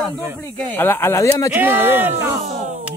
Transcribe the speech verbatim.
Duplicate. A la, a la Diana Chilena.